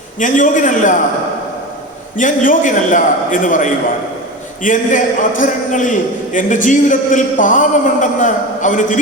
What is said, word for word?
ഞാൻ യോഗ്യനല്ല, ഞാൻ യോഗ്യനല്ല എന്ന് പറയുവാൻ. എൻ്റെ അധരങ്ങളിൽ എൻ്റെ ജീവിതത്തിൽ പാപമുണ്ടെന്ന് അവന് തിരി